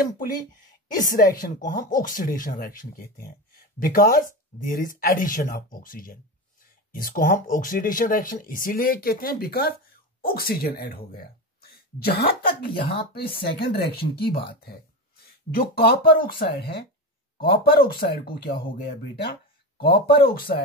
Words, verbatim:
Simply इस reaction को हम ऑक्सीडेशन रिएक्शन कहते हैं, because there is addition of oxygen. इसको हम ऑक्सीडेशन रिएक्शन इसीलिए कहते हैं बिकॉज ऑक्सीजन ऐड हो गया। जहां तक यहां पे सेकंड रिएक्शन की बात है, जो कॉपर ऑक्साइड है, कॉपर ऑक्साइड को क्या हो गया बेटा, कॉपर ऑक्साइड